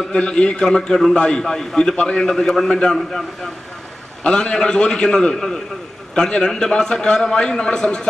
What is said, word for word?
ഈ ക്രമക്കേടുണ്ടായി. ഇത് പറയേണ്ടത് ഗവൺമെന്റാണ്. അതാണ് ഞങ്ങൾ ചോദിക്കുന്നത്. കഴിഞ്ഞ രണ്ട് മാസക്കാലമായി നമ്മുടെ സംസ്ഥാന